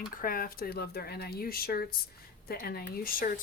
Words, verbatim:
Minecraft. I love their N I U shirts. The N I U shirts